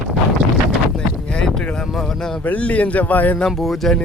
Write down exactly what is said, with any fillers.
ஞாயிற்றுக்கிழமை வெள்ளியும் செவ்வாயும் தான் பூஜை.